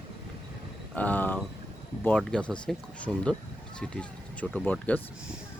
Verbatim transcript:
বট গাছ আছে খুব সুন্দর, সিটির ছোট বট গাছ।